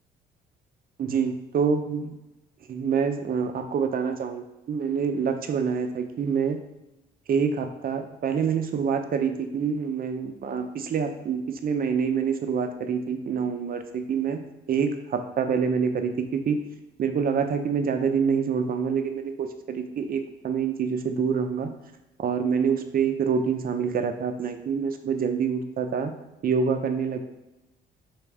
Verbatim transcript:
जी, तो मैं अ, आपको बताना चाहूँगा कि मैंने लक्ष्य बनाया था कि मैं एक हफ़्ता पहले मैंने शुरुआत करी थी कि मैं अ, पिछले हफ़ पिछले महीने ही मैंने शुरुआत करी थी नवंबर से कि मैं एक हफ़्ता पहले मैंने करी थी क्योंकि मेरे को लगा था कि मैं ज़्यादा दिन नहीं छोड़ पाऊँगा, लेकिन मैंने कोशिश करी थी कि एक हफ़्ता मैं इन चीज़ों से दूर रहूँगा और मैंने उस पे एक रूटीन शामिल करा था अपना कि मैं सुबह जल्दी उठता था, योगा करने लग